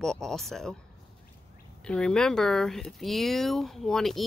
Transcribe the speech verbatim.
people also. And remember, if you want to eat